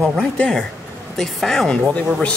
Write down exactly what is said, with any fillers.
Well, right there, what they found while they were